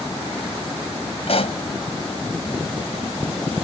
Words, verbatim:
(no speech)